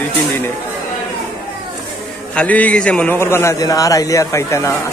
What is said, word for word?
দুই তিন দিনে খালি হয়ে গেছে মনে করবা না যে না আর আইলে আর পাইতা না